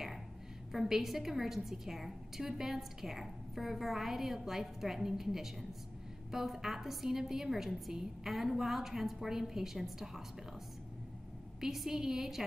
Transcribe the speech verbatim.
care, from basic emergency care to advanced care for a variety of life-threatening conditions, both at the scene of the emergency and while transporting patients to hospitals. B C E H S